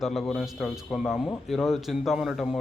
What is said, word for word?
ధరల గురించి తెలుసుకుందాము. ఈరోజు చింతామణి టమోటా